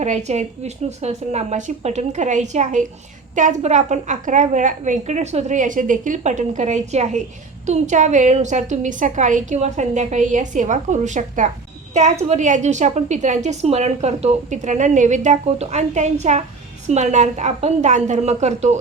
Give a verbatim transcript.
करायचे आहेत, विष्णू सहस्रनामाची पठण करायचे आहे. त्याचबरोबर आपण अकरा वेळा व्यंकटेश स्तोत्र याचे देखील पठण करायचे आहे. तुमच्या वेळेनुसार तुम्ही सकाळी किंवा संध्याकाळी या सेवा करू शकता. त्याचबरोबर या दिवशी आपण पितरांचे स्मरण करतो, पितरांना नैवेद्य दाखवतो आणि त्यांच्या स्मरणार्थ आपण दानधर्म करतो.